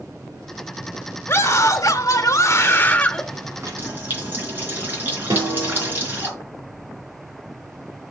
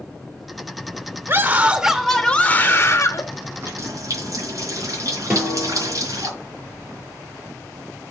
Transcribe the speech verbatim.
(no speech)